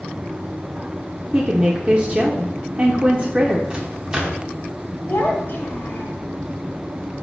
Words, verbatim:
He can make fish jelly and quince fritters.